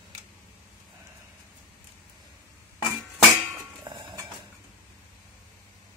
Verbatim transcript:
(no speech)